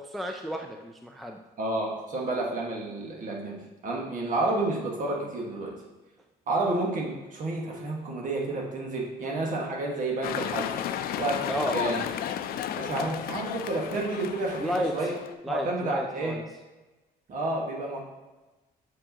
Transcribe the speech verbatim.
خصوصا عايش لوحدك مش مع حد. اه خصوصا بقى الافلام ال- الاجنبي. انا يعني العربي مش بتفرج كتير دلوقتي. عربي ممكن شويه افلام كوميديه كده بتنزل، يعني مثلا حاجات زي بنك الحظ، وقت اه اه الكلام، مش عارف، عارف انت الافلام اللي بيبقى خفيفه لايت شويه، لايت معتمده على لايت الهادي. خالص. اه بيبقى